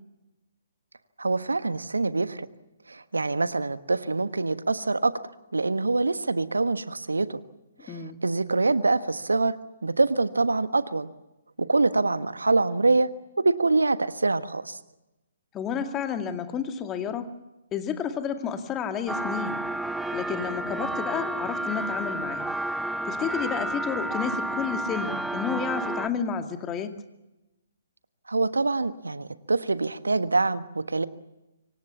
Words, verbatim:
هو فعلا السن بيفرق. يعني مثلا الطفل ممكن يتأثر أكتر لأن هو لسه بيكون شخصيته. إمم. الذكريات بقى في الصغر بتفضل طبعا أطول، وكل طبعا مرحلة عمرية وبيكون ليها تأثيرها الخاص. هو أنا فعلًا لمّا كنت صغيرة الذكرى فضلت مأثّرة عليَّ سنين، لكن لمّا كبرت بقى عرفت إن أنا أتعامل معاها. تفتكري بقى في طرق تناسب كل سن إن هو يعرف يتعامل مع الذكريات؟ هو طبعا يعني الطفل بيحتاج دعم وكلام